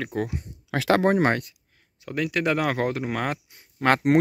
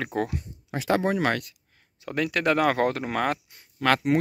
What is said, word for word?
Ficou. Mas tá bom demais. Só de ter dado uma volta no mato. Mato muito